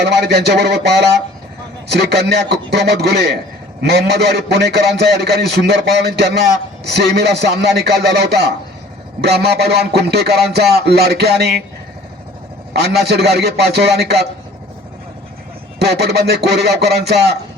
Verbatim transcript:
त्यांच्याबरोबर पाहला श्री कन्या प्रमोद घुले मोहम्मदवाडी पुणेकरांचा या ठिकाणी सुंदर पळाला, त्यांना सेमीला सामना निकाल झाला होता. ब्रह्मा पहलवान कुमटेकरांचा लाडक्या आणि अण्णाशेठ गाडगे पाचोड आणि पोपटबंदे कोरेगावकरांचा